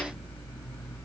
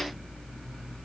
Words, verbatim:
(no speech)